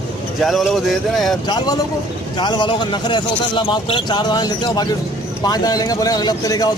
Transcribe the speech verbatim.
जाल वालों को दे देते ना यार, जाल वालों को जाल वालों का नखरे ऐसा होता है, अल्लाह माफ करे, चार दाने लेते हो बाकी पाँच दाने लेंगे, बोले अगले हफ्ते लेके आओ।